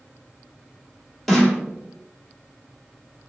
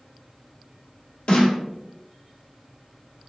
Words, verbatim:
(no speech)